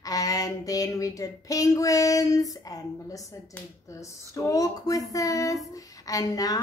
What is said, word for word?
And then we did penguins, and Melissa did the stork with us, and now